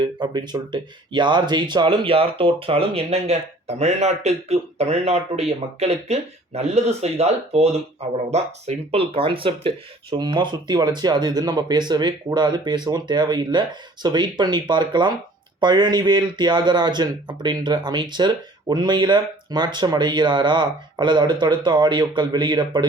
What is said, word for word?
அப்படின்னு சொல்லிட்டு. யார் ஜெயிச்சாலும் யார் தோற்றாலும் என்னங்க, தமிழ்நாட்டுக்கு தமிழ்நாட்டுடைய மக்களுக்கு நல்லது செய்தால் போதும், அவ்வளவுதான். Simple concept. சும்மா சுற்றி வளைச்சி அது இதுன்னு நம்ம பேசவே கூடாது, பேசவும் தேவையில்லை. ஸோ வெயிட் பண்ணி பார்க்கலாம். பழனிவேல் தியாகராஜன் அப்படின்ற அமைச்சர் உண்மையில மாற்றம் அடைகிறாரா அல்லது அடுத்தடுத்த ஆடியோக்கள் வெளியிடப்படு